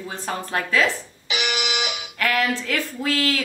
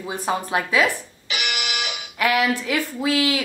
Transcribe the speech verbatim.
It will sound like this. And if we